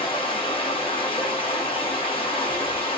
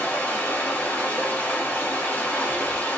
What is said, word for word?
(no speech)